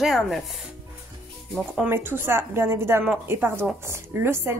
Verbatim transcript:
J'ai un œuf. Donc on met tout ça, bien évidemment, et pardon, le sel